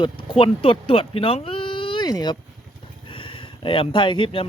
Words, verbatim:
ตรวจควรตรวจตรวจพี่น้องเอ้ยนี่ครับไอ้แอมไทยคลิปเนี่ย